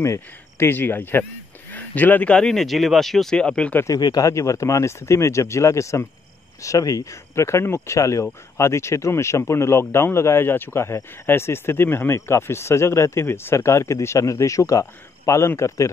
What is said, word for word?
में तेजी आई है। जिलाधिकारी ने जिलेवासियों से अपील करते हुए कहा कि वर्तमान स्थिति में जब जिला के सभी प्रखंड मुख्यालयों आदि क्षेत्रों में संपूर्ण लॉकडाउन लगाया जा चुका है, ऐसी स्थिति में हमें काफी सजग रहते हुए सरकार के दिशा निर्देशों का पालन करते